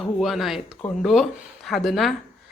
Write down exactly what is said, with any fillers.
ಹೂವನ ಎತ್ಕೊಂಡು ಅದನ್ನು